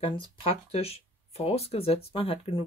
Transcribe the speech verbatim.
ganz praktisch, vorausgesetzt man hat genug